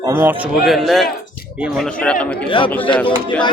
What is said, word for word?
olmoqchi bo'lganlar bemalol shunaqa qilib telefon qilib